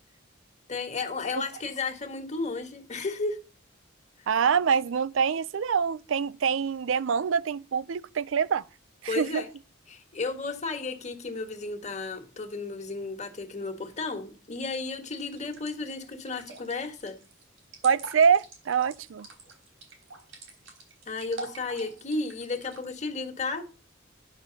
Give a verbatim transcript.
Tem, eu, eu acho que eles acham muito longe. Ah, mas não tem isso não. Tem, tem demanda, tem público, tem que levar. Pois é. Eu vou sair aqui que meu vizinho tá. Tô ouvindo meu vizinho bater aqui no meu portão. E aí eu te ligo depois pra gente continuar essa conversa. Pode ser, tá ótimo. Aí eu vou sair aqui e daqui a pouco eu te ligo, tá?